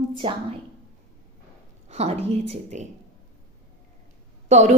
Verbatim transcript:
চায় হারিয়ে যেতে। তর